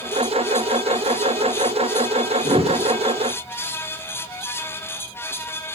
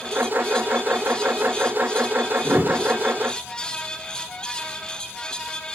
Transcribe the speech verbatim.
(no speech)